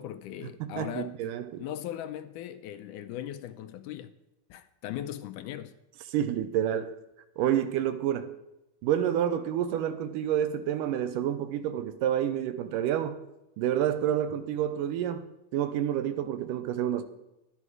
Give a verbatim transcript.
porque ahora Literal. no solamente el, el dueño está en contra tuya, también tus compañeros. Sí, literal. Oye, qué locura. Bueno, Eduardo, qué gusto hablar contigo de este tema. Me desahogó un poquito porque estaba ahí medio contrariado. De verdad, espero hablar contigo otro día. Tengo que irme un ratito porque tengo que hacer unas